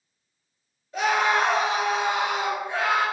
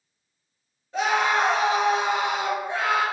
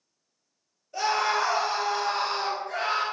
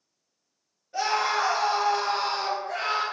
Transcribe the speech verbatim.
Oh, God!